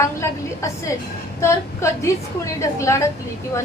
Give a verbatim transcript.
आग लागली असेल तर कधीच कुणी ढकलाढकली किंवा